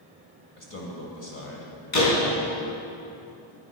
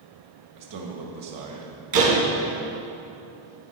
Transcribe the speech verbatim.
I stumbled up the side.